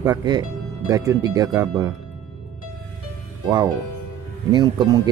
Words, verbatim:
pakai gacun tiga kabel. Wow, ini kemungkinan